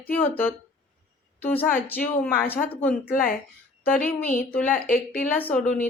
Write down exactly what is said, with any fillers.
माहिती होतं तुझा जीव माझ्यात गुंतलाय, तरी मी तुला एकटीला सोडून